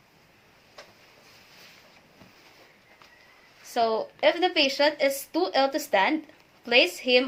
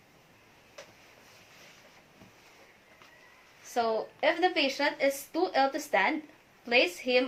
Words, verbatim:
So, if the patient is too ill to stand, place him